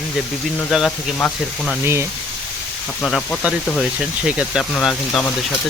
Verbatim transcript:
যে বিভিন্ন জায়গা থেকে মাছের পোনা নিয়ে আপনারা প্রতারিত হয়েছেন, সেই ক্ষেত্রে আপনারা কিন্তু আমাদের সাথে